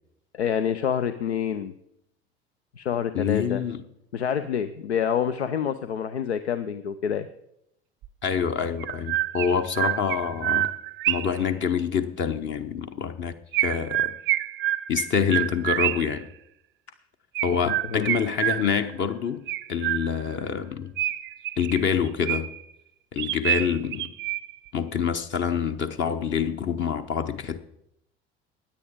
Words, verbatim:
يعني شهر اتنين، شهر تلاتة. مم. مش عارف ليه، بي- هو مش رايحين مصيف، هم رايحين زي كامبينج وكده يعني. ايوه ايوه ايوه، هو بصراحة الموضوع هناك جميل جدا، يعني الموضوع هناك آه، يستاهل انت تجربه يعني. هو اجمل حاجة هناك برضو ال- آه، الجبال وكده. الجبال ممكن مثلا تطلعوا بالليل جروب مع بعض كده،